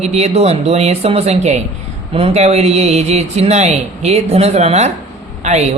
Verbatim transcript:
किती आहे दोन, दोन हे समसंख्या आहे म्हणून काय होईल, हे जे चिन्ह आहे हे धनच राहणार आहे.